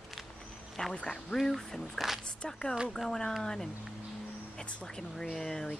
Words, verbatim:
Now we've got a roof and we've got stucco going on, and it's looking really